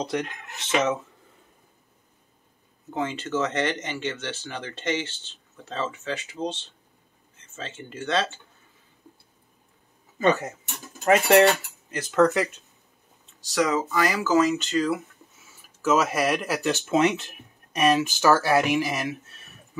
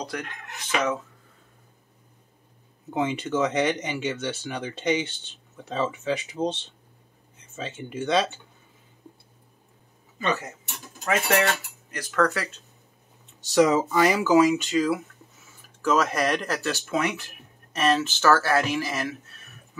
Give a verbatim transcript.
So I'm going to go ahead and give this another taste without vegetables, if I can do that. Okay, right there is perfect. So I am going to go ahead at this point and start adding in